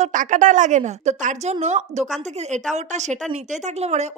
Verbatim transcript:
তো টাকাটা লাগে না, তো তার জন্য দোকান থেকে এটা ওটা সেটা নিতেই থাকলে পরে